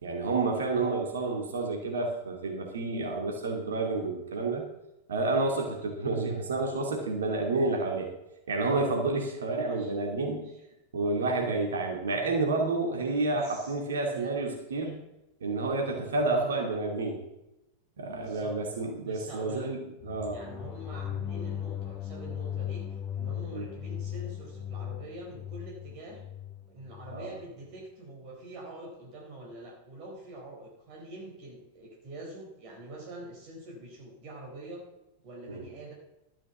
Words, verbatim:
يعني هم فعلا هم يوصلوا لمستوى زي كده، ف- فيبقى في عربيات سيلف درايفنج والكلام ده. انا أنا واثق في التكنولوجيا، بس انا مش واثق في البني ادمين اللي حواليه. يعني هو يفضل الشوارع او البني ادمين، والواحد هيتعامل، مع ان برضه هي حاطين فيها سيناريوز كتير ان هو تتفادى اخطاء البني ادمين. انا بالظبط. بس بس بس ما عاوزين، زال يعني اه. هم عاملين النقطة بسبب النقطة دي، إن هم مركبين سنسورز في العربية من كل اتجاه، إن العربية اه. بتديتكت هو في عائق قدامها ولا لأ، ولو في عائق هل يمكن اجتيازه. يعني مثلا السنسور بيشوف دي عربية ولا مم. بني آدم،